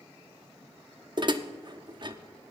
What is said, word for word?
(no speech)